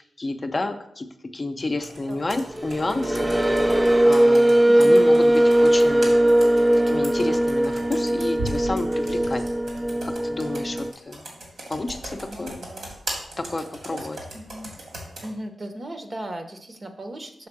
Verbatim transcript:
Какие-то, да, какие-то такие интересные нюанс нюансы, а, они могут быть очень такими интересными на вкус и тем самым привлекать. Как ты думаешь, вот, э, получится такое такое попробовать? Мгм. Ты знаешь, да, действительно получится.